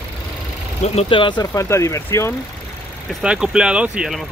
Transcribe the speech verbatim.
No, no te va a hacer falta diversión. Está acoplado, si a lo mejor